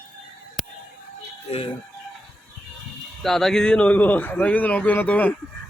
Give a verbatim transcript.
আধা কেজি নইব আধা কেজি নইব না তো